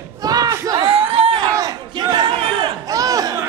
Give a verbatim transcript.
Ah! Get out of here!